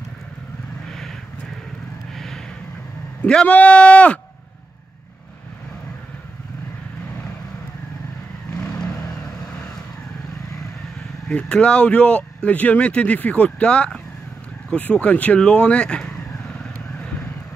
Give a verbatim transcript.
Andiamo! Il Claudio leggermente in difficoltà col suo cancellone.